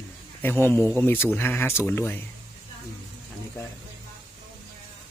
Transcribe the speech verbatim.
ไอหัวหมูก็มีศูนย์ห้าห้าศูนย์ด้วยอันนี้ก็